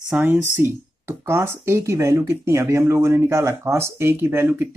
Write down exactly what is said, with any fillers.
Sign सी। तो cos a की value कितनी है? अभी हम लोगों ने निकाला cos a की वैल्यू कितनी